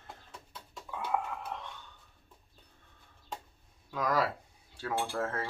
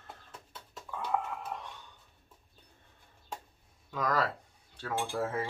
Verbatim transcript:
Alright, just gonna let that hang